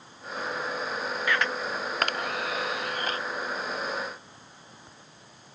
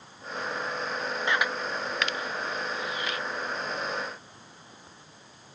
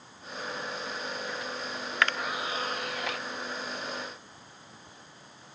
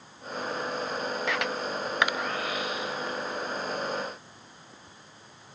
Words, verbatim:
(no speech)